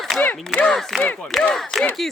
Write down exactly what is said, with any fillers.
Мінімальний сильний комір. Який